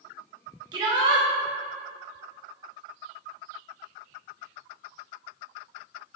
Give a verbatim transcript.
Get up!